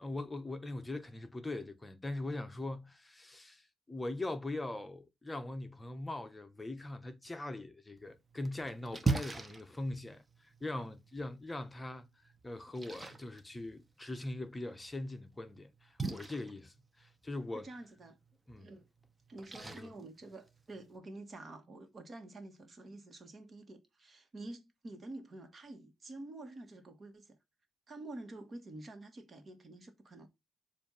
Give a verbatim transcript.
呃，我我我，我觉得肯定是不对的这个观点。但是我想说，我要不要让我女朋友冒着违抗她家里的这个跟家里闹掰的这么一个风险，让让让她呃和我就是去执行一个比较先进的观点？我是这个意思，就是我是这样子的，嗯。嗯，你说，因为我们这个，对，我跟你讲啊，我我知道你下面所说的意思。首先，第一点，你你的女朋友她已经默认了这个规则，她默认这个规则，你让她去改变肯定是不可能。